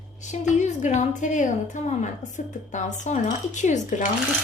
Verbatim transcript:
Şimdi yüz gram tereyağını tamamen ısıttıktan sonra iki yüz gram